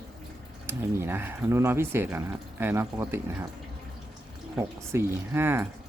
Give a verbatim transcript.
ไม่มีนะมาดูน้อยพิเศษกันนะฮะไอ้น้อยปกตินะครับหกสี่ห้า